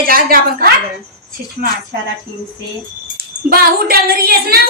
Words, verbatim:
जा जा अपन का सुषमा अच्छा टीम से बाहू डंगरी है ना